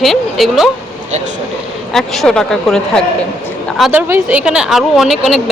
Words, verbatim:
এগুলো একশো টাকা করে থাকবে। আদারওয়াইজ এখানে আরও অনেক অনেক